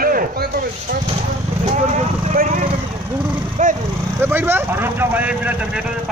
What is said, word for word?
बैठ बा